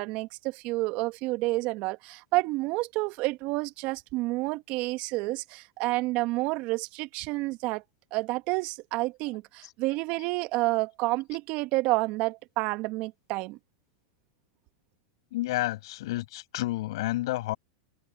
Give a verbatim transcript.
next few a few days and all. But most of it was just more cases and uh, more restrictions that uh, that is, I think, very very uh, complicated on that pandemic time. Yeah, it's, it's true. And the